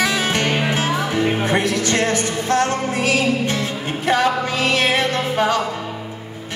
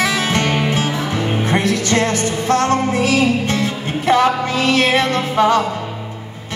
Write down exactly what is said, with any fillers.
Crazy just to follow me. You caught me in the fall.